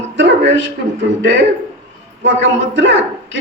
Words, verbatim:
ముద్ర వేసుకుంటుంటే ఒక ముద్ర